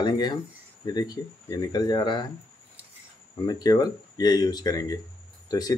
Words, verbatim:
डालेंगे हम। ये देखिए ये निकल जा रहा है, हमें केवल ये यूज़ करेंगे। तो इसी